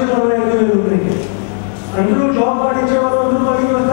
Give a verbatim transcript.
अंदर job card इच्छे